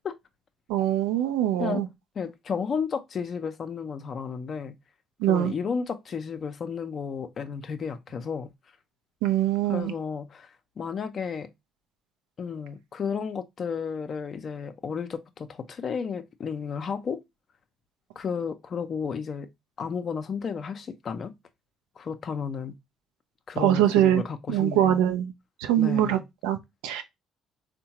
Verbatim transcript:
그냥, 어, 그냥 경험적 지식을 쌓는 건 잘하는데 그런 나, 이론적 지식을 쌓는 거에는 되게 약해서 음, 그래서 만약에 음, 그런 것들을 이제 어릴 적부터 더 트레이닝을 하고 그 그러고 이제 아무거나 선택을 할 수 있다면 그렇다면은 그런 직업을 버섯을 갖고 싶네요. 연구하는 네. 생물학자.